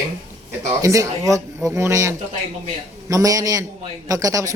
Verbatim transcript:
Ito, hindi, wag, wag muna yan. Mamaya na yan. Pagkatapos